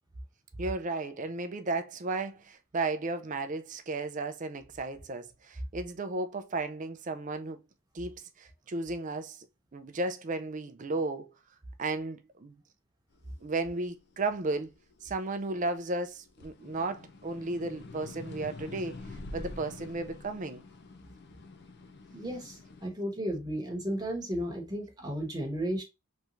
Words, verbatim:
You're right, and maybe that's why the idea of marriage scares us and excites us. It's the hope of finding someone who keeps choosing us just when we glow and when we crumble, someone who loves us, n- not only the person we are today, but the person we're becoming. Yes, I totally agree. And sometimes, you know, I think our generation